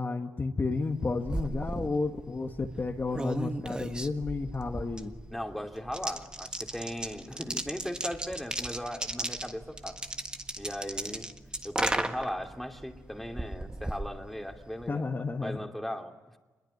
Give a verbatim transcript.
em temperinho, em pozinho já, ou você pega o cara mesmo e rala ele? Não, eu gosto de ralar. Acho que tem... Nem sei se faz diferença, mas eu, na minha cabeça faz. E aí, eu prefiro ralar. Acho mais chique também, né? Você ralando ali, acho bem legal. Mais natural.